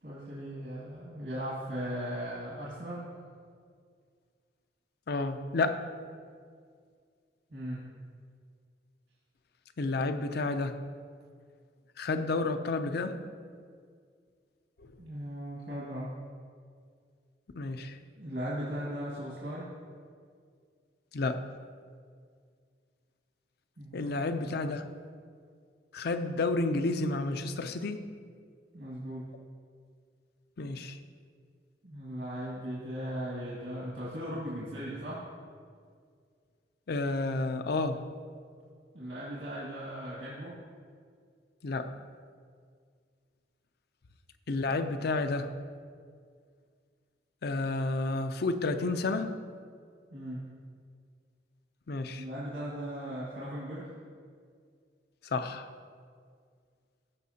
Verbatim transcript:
قلت لي آه، بيلعب في آه، أرسنال. اه لا. مم. اللعيب بتاعي ده خد دوري ابطال قبل كده. آه، خد اه. ماشي. اللاعب بتاعي ده سوبوسلاي. لا. اللعيب بتاعي ده خد دوري انجليزي مع مانشستر سيتي. مظبوط. ماشي. اللاعب بتاعي ده انت قلت لي اوروبي الجنسية صح؟ اه, آه. اللاعب بتاعي ده جاكبو. لا. اللعيب بتاعي ده آه فوق ال ثلاثين سنة. مم. ماشي. اللاعب بتاعي ده خرافنبرغ. صح.